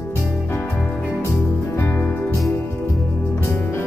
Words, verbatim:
(no speech)